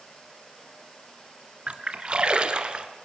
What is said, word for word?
(no speech)